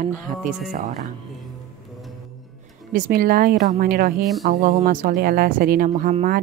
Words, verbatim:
hati seseorang. Bismillahirrahmanirrahim. Allahumma sholli ala sayyidina Muhammad